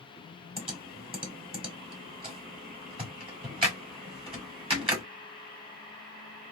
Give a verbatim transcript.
(no speech)